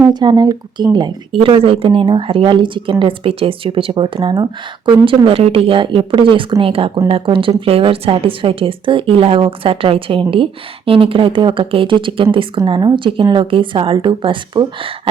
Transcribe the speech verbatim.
My channel cooking life. ఈరోజు అయితే నేను హరియాలీ చికెన్ రెసిపీ చేసి చూపించబోతున్నాను. కొంచెం వెరైటీగా, ఎప్పుడు చేసుకునే కాకుండా కొంచెం ఫ్లేవర్ సాటిస్ఫై చేస్తూ ఇలాగ ఒకసారి ట్రై చేయండి. నేను ఇక్కడైతే ఒక కేజీ చికెన్ తీసుకున్నాను. చికెన్లోకి సాల్ట్, పసుపు,